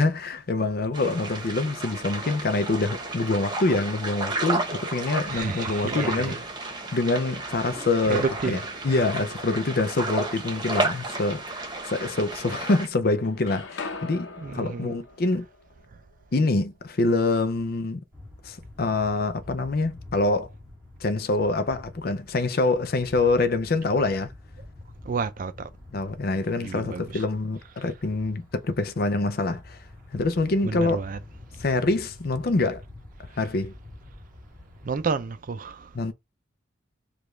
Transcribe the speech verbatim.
Emang aku kalau nonton film sebisa mungkin karena itu udah ngebuang waktu ya, ngebuang waktu. Aku pengennya ngebuang waktu dengan dengan cara se ya, iya seproduktif dan se-worth mungkin lah, se, se, se, se sebaik mungkin lah. Jadi kalau mungkin ini film uh, apa namanya? Kalau Chainsaw apa bukan Chainsaw Chainsaw Redemption tahu lah ya. Wah, tahu tahu. Tahu. Nah, itu kan hmm, salah satu bagus. Film rating the best sepanjang masalah. Nah, terus mungkin bener kalau banget. Series nonton nggak, Harvey? Nonton aku. Nonton.